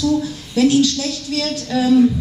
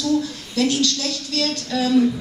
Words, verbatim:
Wenn Ihnen schlecht wird, ähm